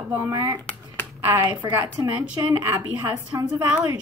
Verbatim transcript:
Walmart. I forgot to mention Abby has tons of allergies.